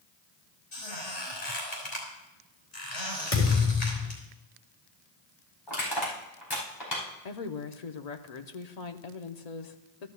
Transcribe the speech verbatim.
Everywhere through the records, we find evidences that